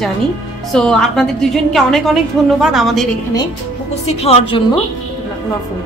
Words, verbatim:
জানি। সো আপনাদের দুজনকে অনেক অনেক ধন্যবাদ আমাদের এখানে উপস্থিত হওয়ার জন্য।